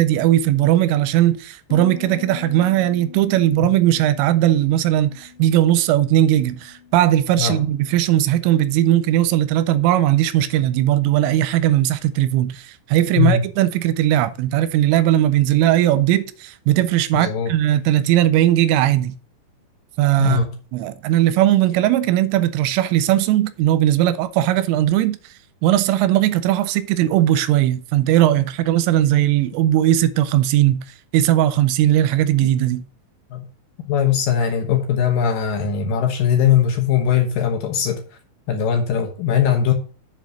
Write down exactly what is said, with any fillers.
دي قوي في البرامج، علشان برامج كده كده حجمها يعني توتال البرامج مش هيتعدى مثلا جيجا ونص او اتنين جيجا. بعد الفرش اللي اه بيفرشوا مساحتهم بتزيد ممكن يوصل ل تلاتة اربعة، ما عنديش مشكله دي برضو ولا اي حاجه من مساحه التليفون. هيفرق معايا مم. جدا فكره اللعب. انت عارف ان اللعبه لما بينزل لها اي ابديت بتفرش معاك مظبوط. آه، تلاتين اربعين جيجا عادي. اه فانا اللي فاهمه من كلامك ان انت بترشح لي سامسونج ان هو بالنسبه لك اقوى حاجه في الاندرويد، وانا الصراحه دماغي كانت رايحه في سكه الاوبو شويه. فانت ايه رايك؟ حاجه مثلا زي الاوبو اي ستة وخمسين، اي سبعة وخمسين، اللي هي الحاجات الجديده دي. والله بص، انا يعني الاوبو ده ما يعني ما اعرفش ليه دايما بشوفه موبايل فئه متوسطه. اللي هو انت لو مع ان عنده